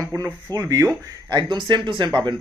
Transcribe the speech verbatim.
সম্পূর্ণ ফুল ভিউ একদম same to same পাবেন।